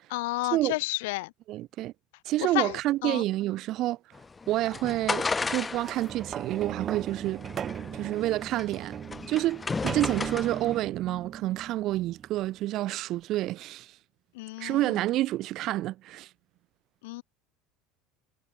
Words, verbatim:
哦，确就实哎。对对，其实我发我看电嗯。影有时候我也会就不光看剧情，我还会就是就是为了看脸。就是之前不说就欧美的嘛，我可能看过一个就叫《赎罪》，是为了男嗯。女主去看的。嗯。